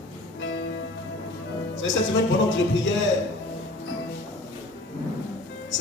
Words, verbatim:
C'est cette semaine pendant que je priais,